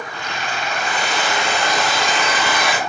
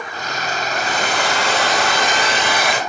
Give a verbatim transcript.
(no speech)